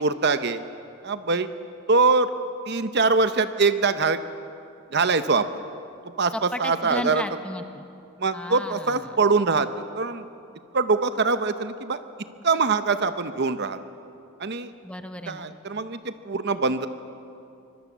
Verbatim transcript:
कुर्ता घे. हां, भाई तो तीन चार वर्षात एकदा घाल घालायचो आपण. तो पाच पाच सहा कपाटात सहा धन हजाराचा. राहते मग ती. मग तो तसाच हां. पडून राहते. तर इतकं डोकं खराब व्हायचं ना, की बा इतका महागाचा आपण घेऊन राहिलो आणि बरोबर आहे काय. ना. तर मग मी ते पूर्ण बंद